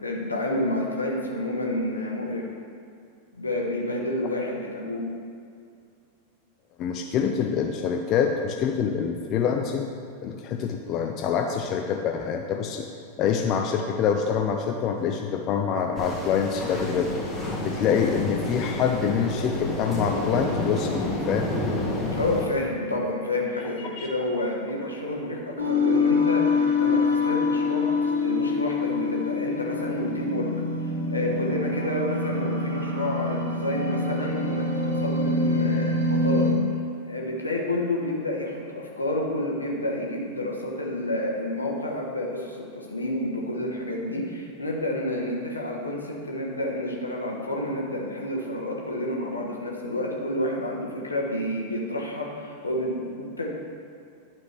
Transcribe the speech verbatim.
التعامل مع الكلاينتس عموما ممكن ب- بيبهدل الواحد بيخلوه. مشكلة ال- الشركات، مشكلة ال- الفريلانسنج، حتة الكلاينتس على عكس الشركات بقى. يعني انت بص، عيش مع شركة كده واشتغل مع شركة، ما تلاقيش انت بتتعامل مع مع الكلاينتس ده بدري. بتلاقي ان في حد من الشركة بيتعامل مع الكلاينت بس، فاهم؟ اه فاهم طبعا، فاهم حاجه زي كده. ومن اشهر الحاجات ان انت لما بتستلم مشروع ما بتستلموش لوحدك وبتبقى انت مثلا والتيم ورك. آه، كلنا كده مثلا لو في مشروع ديزاين مثلا حصل من آه، مطار، آه، بتلاقي كله بيبدأ يحط أفكاره، كله بيبدأ يجيب دراسات ال- الموقع بأسس التصميم بكل الحاجات دي. نبدأ ن- نتفق على الكونسبت، نبدأ نشتغل على الفورم، نبدأ نحل الفراغات كلنا مع بعض في نفس الوقت. كل واحد عنده فكرة بي- بيطرحها. وبن...